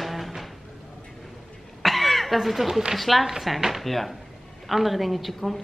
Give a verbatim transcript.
dat we toch goed geslaagd zijn. Ja. Het andere dingetje komt.